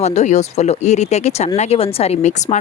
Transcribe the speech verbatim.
ಒಂದು ಯೂಸ್ಫುಲ್ಲು. ಈ ರೀತಿಯಾಗಿ ಚೆನ್ನಾಗಿ ಒಂದು ಸಾರಿ ಮಿಕ್ಸ್ ಮಾಡಿ